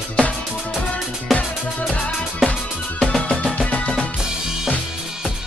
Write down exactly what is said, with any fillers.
(no speech)